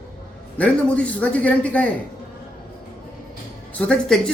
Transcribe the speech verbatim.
नरेंद्र मोदीची स्वतःची गॅरंटी काय आहे? स्वतःची त्यांची